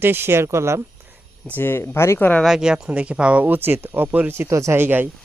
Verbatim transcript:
একটাই শেয়ার করলাম যে বাড়ি করার আগে আপনাদেরকে ভাবা উচিত অপরিচিত জায়গায়